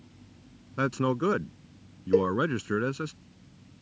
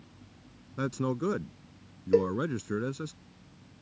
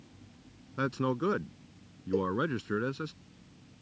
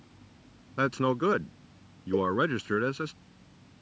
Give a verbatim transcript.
That's no good. You are registered as a